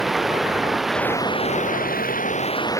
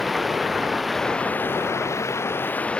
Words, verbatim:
(no speech)